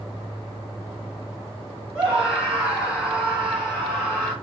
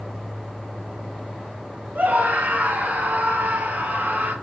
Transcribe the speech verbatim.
(no speech)